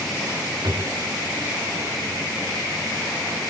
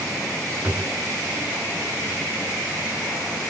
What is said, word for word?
(no speech)